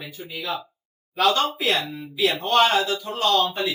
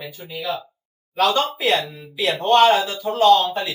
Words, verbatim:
เป็นชุดนี้ก็เราต้องเปลี่ยนเปลี่ยนเพราะว่าเราจะทดลองผลิต